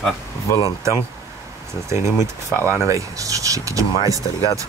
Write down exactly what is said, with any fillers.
Ó, volantão. Não tem nem muito o que falar, né, velho? Chique demais, tá ligado?